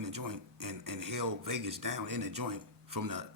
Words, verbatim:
in the joint and, and held Vegas down in the joint from the